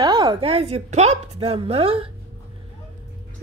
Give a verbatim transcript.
Oh, guys, you popped them, huh?